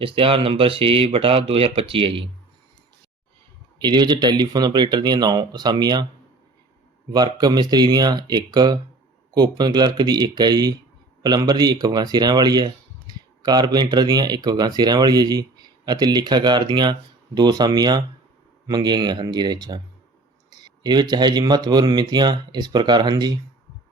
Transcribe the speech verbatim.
ਇਸ਼ਤਿਹਾਰ ਨੰਬਰ ਛੇ ਬਟਾ ਦੋ ਹਜ਼ਾਰ ਪੱਚੀ ਹੈ ਜੀ। ਇਹਦੇ ਵਿੱਚ ਟੈਲੀਫੋਨ ਆਪਰੇਟਰ ਦੀਆਂ ਨੌ ਅਸਾਮੀਆਂ, ਵਰਕ ਮਿਸਤਰੀ ਦੀਆਂ ਇੱਕ, ਕੋਪਨ ਕਲਰਕ ਦੀ ਇੱਕ ਹੈ ਜੀ, ਪਲੰਬਰ ਦੀ ਇੱਕ ਵੈਕੈਂਸੀ ਰਹਿਣ ਵਾਲੀ ਹੈ, ਕਾਰਪੇਂਟਰ ਦੀਆਂ ਇੱਕ ਵੈਕੈਂਸੀ ਰਹਿਣ ਵਾਲੀ ਹੈ ਜੀ, ਅਤੇ ਲਿਖਾਕਾਰ ਦੀਆਂ ਦੋ ਅਸਾਮੀਆਂ ਮੰਗੀਆਂ ਗਈਆਂ ਹਨ ਜੀ। ਇਹਦੇ ਵਿੱਚ ਇਹਦੇ ਵਿੱਚ ਹੈ ਜੀ ਮਹੱਤਵਪੂਰਨ ਮਿਤੀਆਂ ਇਸ ਪ੍ਰਕਾਰ ਹਨ ਜੀ।